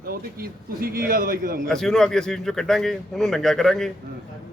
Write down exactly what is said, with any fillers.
ਉਹ ਤੇ ਕੀ ਤੁਸੀਂ ਕੀ ਕਾਰਵਾਈ ਕਰਾਂਗੇ? ਅਸੀਂ ਉਹਨੂੰ ਆਪਦੀ ਅਸੀਮ ਚੋਂ ਕੱਢਾਂਗੇ, ਉਹਨੂੰ ਨੰਗਾ ਕਰਾਂਗੇ,